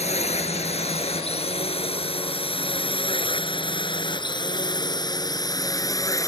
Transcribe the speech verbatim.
(no speech)